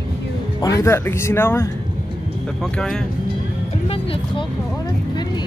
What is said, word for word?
Oh, look at that. Look, you see that one? That punk guy here? It reminds me of Coco. Oh, that's pretty.